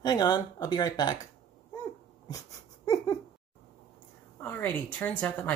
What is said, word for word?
Hang on, I'll be right back. Alrighty, turns out that my